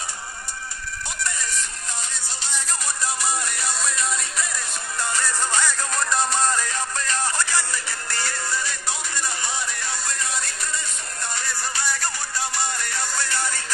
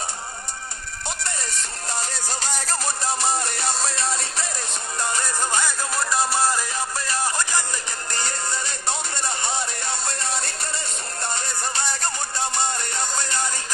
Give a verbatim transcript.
(no speech)